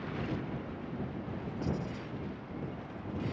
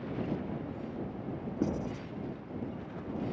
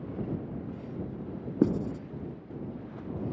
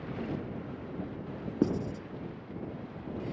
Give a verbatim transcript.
(no speech)